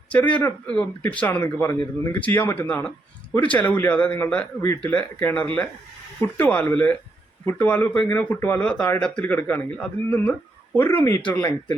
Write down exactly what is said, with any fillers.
ചെറിയൊരു ടിപ്സാണ് നിങ്ങൾക്ക് പറഞ്ഞിരുന്നത്. നിങ്ങൾക്ക് ചെയ്യാൻ പറ്റുന്നതാണ്. ഒരു ചിലവില്ലാതെ നിങ്ങളുടെ വീട്ടിലെ കിണറിലെ ഫുട്ട് വാൽവിൽ ഫുട്ട് വാൽവ് ഇപ്പോൾ ഇങ്ങനെ ഫുട്ട് വാൽവ് താഴെ ഡെപ്തിൽ കിടക്കുകയാണെങ്കിൽ അതിൽ നിന്ന് ഒരു മീറ്റർ ലെങ്ത്തിൽ